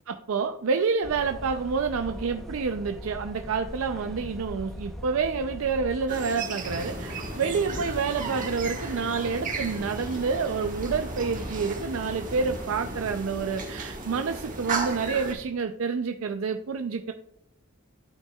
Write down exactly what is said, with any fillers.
அப்போ வெளியில வேலை பார்க்கும்போது நமக்கு எப்படி இருந்துச்சு? அந்த காலத்துல வந்து இன்னும் இப்பவே எங்க வீட்டுக்காரர் வெளில தான் வேலை பார்க்குறாரு. வெளிய போய் வேலை பார்க்குறவருக்கு நாலு இடத்து நடந்து ஒரு உடற்பயிற்சி இருக்கு. நாலு பேர பார்க்குற அந்த ஒரு மனசுக்கு வந்து நெறைய விஷயங்கள் தெரிஞ்சுக்கிறது, புரிஞ்சுக்கிறது